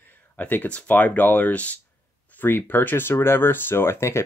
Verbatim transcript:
I think it's five dollars free purchase or whatever. So I think I